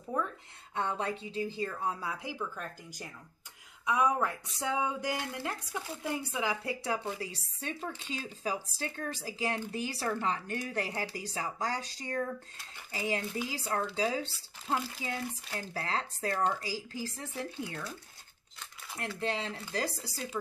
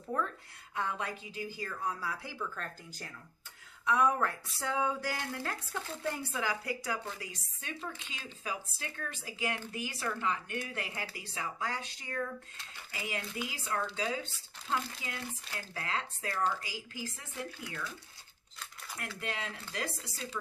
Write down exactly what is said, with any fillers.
support uh, like you do here on my paper crafting channel. All right, so then the next couple of things that I picked up are these super cute felt stickers. Again, these are not new. They had these out last year. And these are ghost, pumpkins, and bats. There are eight pieces in here. And then this super